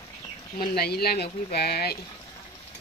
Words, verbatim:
mình là như la mẹ quý vị.